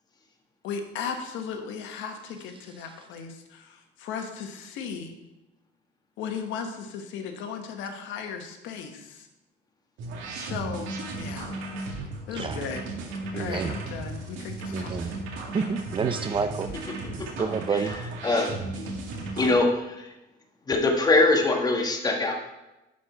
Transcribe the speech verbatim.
We absolutely have to get to that place for us to see what he wants us to see, to go into that higher space. So, yeah, this is good. All right, I'm done. You drink Minister Michael, go ahead, buddy. Uh, you know, the, the prayer is what really stuck out